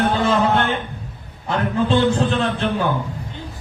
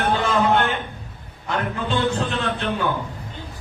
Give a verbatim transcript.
আর নতুন সূচনার জন্য